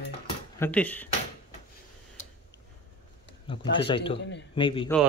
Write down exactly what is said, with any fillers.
Like this. Nakunsa sa ito. Maybe. Oh.